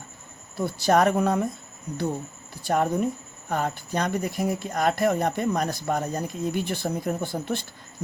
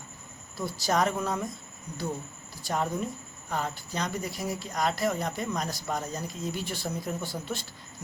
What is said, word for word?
तो चार गुना में दो, तो चार दूनी आठ। यहाँ भी देखेंगे कि आठ है और यहाँ पे माइनस बारह, यानी कि ये भी जो समीकरण को संतुष्ट